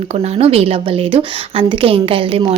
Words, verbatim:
అనుకున్నాను, వీలవ్వలేదు. అందుకే ఇంకా ఎర్లీ మార్నింగ్